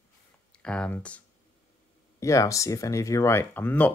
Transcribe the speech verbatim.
And yeah, I'll see if any of you are right. I'm not